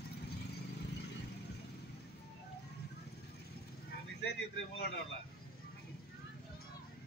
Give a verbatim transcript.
ഇത്രയും